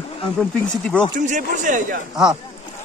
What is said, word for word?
I'm from Pink City, bro. तुम जयपुर से है क्या? हाँ.